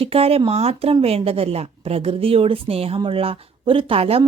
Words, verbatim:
കൃഷിക്കാരെ മാത്രം വേണ്ടതല്ല, പ്രകൃതിയോട് സ്നേഹമുള്ള ഒരു തലമുറ